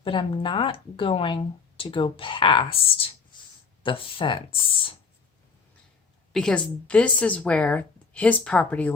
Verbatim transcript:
but I'm not going to go past the fence because this is where his property